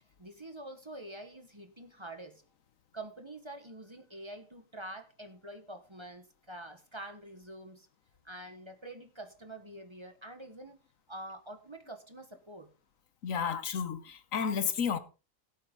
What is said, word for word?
This is also A I is hitting hardest. Companies are using A I to track employee performance, ca- scan resumes, and predict customer behavior, and even uh, automate customer support. Yeah, true. And let's be honest.